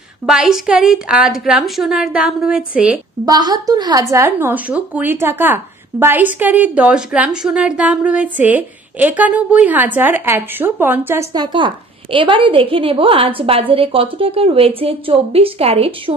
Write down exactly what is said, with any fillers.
বাইশ ক্যারেট আট গ্রাম সোনার দাম রয়েছে বাহাত্তর হাজার নশো কুড়ি টাকা। বাইশ ক্যারেট দশ গ্রাম সোনার দাম রয়েছে একানব্বই হাজার একশো পঞ্চাশ টাকা। এবারে দেখে নেব আজ বাজারে কত টাকা রয়েছে চব্বিশ ক্যারেট